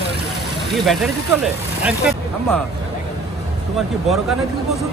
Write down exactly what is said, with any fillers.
কি ব্যাটারি কি চলে? আম্মা তোমার কি বড় কানের দুল পছন্দ?